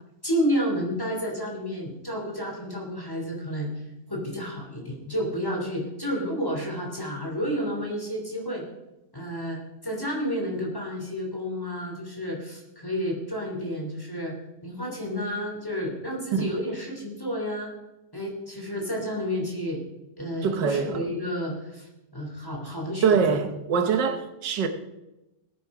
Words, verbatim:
尽量能待在家里面照顾家庭、照顾孩子，可能会比较好一点。就不要去，就如果是哈，假如有那么一些机会，呃，在家里面能够办一些工啊，就是可以赚一点，就是零花钱呐、就是让自己有点事情做呀。哎，其实在家里面去，呃，就都是有可以了。一个呃好好的选择。对，我觉得是。